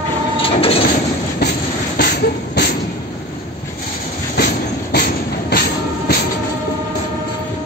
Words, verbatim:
(no speech)